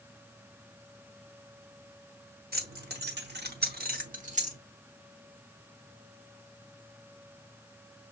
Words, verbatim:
(no speech)